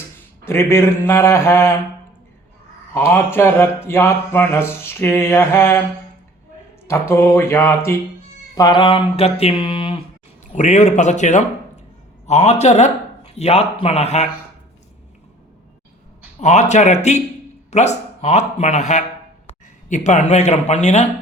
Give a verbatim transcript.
त्रिभिर्नरः आचरत्यात्मनः श्रेयः ततो याति परां गतिम्. ஒரே ஒரு பதச்சேதம். ஆச்சரத் யாத்மனஹ, ஆச்சரதி ப்ளஸ் ஆத்மனஹ. இப்போ அன்வயகரம் பண்ணின